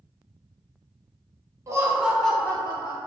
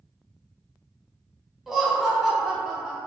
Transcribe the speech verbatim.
(no speech)